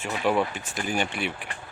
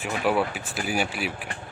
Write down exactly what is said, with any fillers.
Готова підстеління плівки.